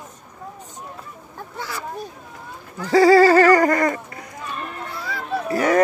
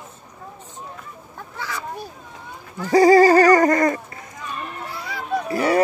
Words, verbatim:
Papi. Yeah.